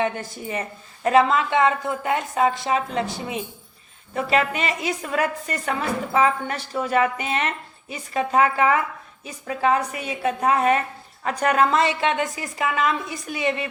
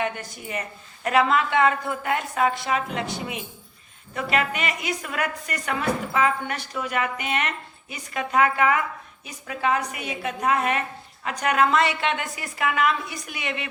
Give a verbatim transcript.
एकादशी है। रमा का अर्थ होता है साक्षात लक्ष्मी। तो कहते हैं इस व्रत से समस्त पाप नष्ट हो जाते हैं। इस कथा का इस प्रकार से ये कथा है। अच्छा, रमा एकादशी इसका नाम इसलिए भी